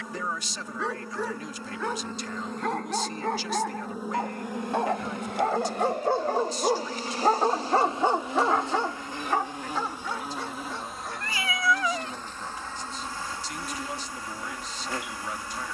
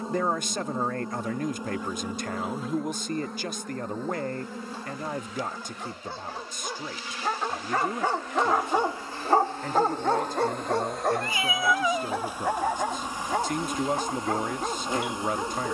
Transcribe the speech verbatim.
There are seven or eight other newspapers in town who will see it just the other way, and I've got to keep the balance straight. And you would write to him about and try to still her protests. It seems to us laborious and rather tiring.